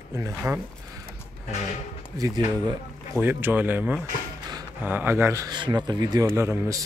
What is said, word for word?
uni ham videoga qo'yib joylayman. Agar shunaqa videolarimiz